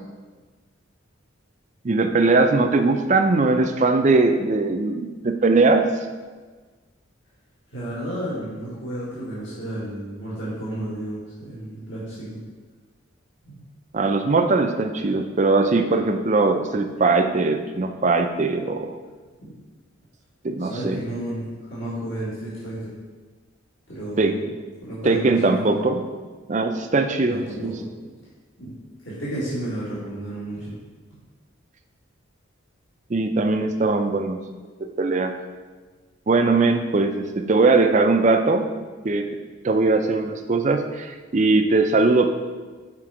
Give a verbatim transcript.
¿Y de peleas no te gustan? ¿No eres fan de, de, de peleas? La verdad, no jugué a otro que no sea el Mortal Kombat, digamos, el clásico. Ah, los Mortal están chidos, pero así, por ejemplo, Street Fighter, Kino Fighter o no Sabes que sé, no, no, jamás jugué al Street Fighter, pero Te- conozco las Tekken canciones. tampoco. Ah, sí están chidos. No, tampoco. El Tekken sí me lo recomendaron mucho. Sí, también estaban buenos de pelea. Bueno, men, pues este, te voy a dejar un rato, que te voy a ir a hacer unas cosas y te saludo.